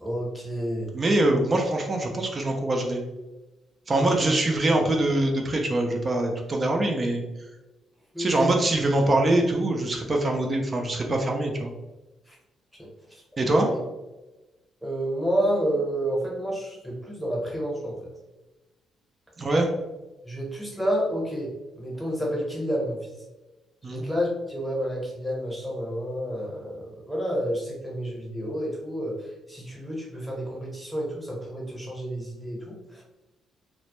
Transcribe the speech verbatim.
Ok. Mais euh, moi, franchement, je pense que je l'encouragerais. Enfin, en mode, je suivrai un peu de, de près, tu vois. Je vais pas être tout le temps derrière lui, mais tu sais, genre en mode, s'il veut m'en parler et tout, je serais pas fermé, enfin, je serais pas fermé, tu vois. Ok. Et toi? Ok. Euh, moi, euh, en fait, moi, je serais plus dans la prévention, en fait. Ouais. Je vais être plus là, ok. Mettons, il s'appelle Kylian, mon fils. Donc Hmm. là, je me dis, ouais, voilà, Kylian, machin, voilà, voilà, euh, voilà, euh, je sais que tu aimes les jeux vidéo et tout. Euh, si tu veux, tu peux faire des compétitions et tout, ça pourrait te changer les idées et tout.